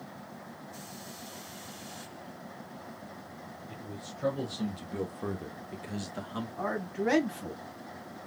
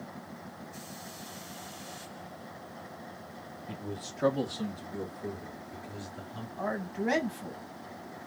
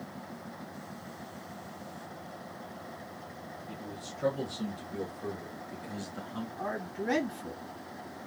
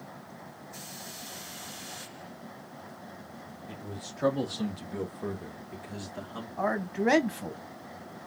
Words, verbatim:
It was troublesome to go further, because the humps are dreadful.